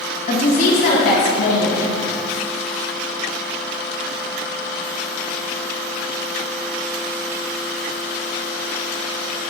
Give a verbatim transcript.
A disease that affects women.